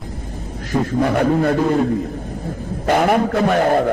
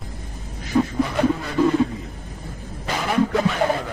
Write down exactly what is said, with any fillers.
شش محلونه ډېر دي. تاڼم کمه یوه ده